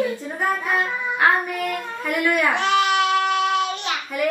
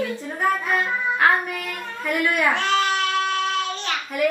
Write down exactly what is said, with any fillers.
Amén. Hallelujah.